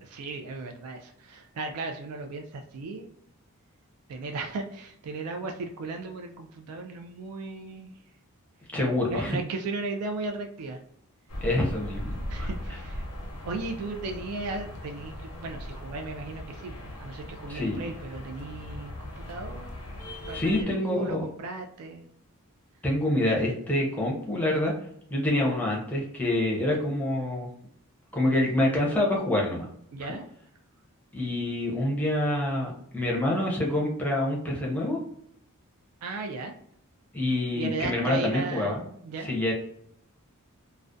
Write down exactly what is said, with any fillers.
Sí, es verdad eso. Nada, claro, si uno lo piensa así, tener, tener agua circulando por el computador no es muy... Seguro. No, no es que sea una idea muy atractiva. Eso mismo. Oye, tú tenías, tenías, bueno, si jugáis me imagino que sí, a no ser que jugué sí. en Play, pero tenías computador. Sí, tengo... ¿Lo compraste? Tengo, mira, este compu, la verdad, yo tenía uno antes que era como, como que me alcanzaba para jugar nomás. ¿Ya? Y un día mi hermano se compra un P C nuevo. Ah, ya. Y, ¿Y que mi hermano también la... jugaba. ¿Ya? Sí, ya.